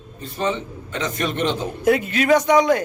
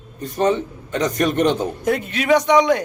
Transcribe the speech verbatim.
ইসমাইল এটা সেল করে দাও। এটা কি গ্রিবাস তাহলে?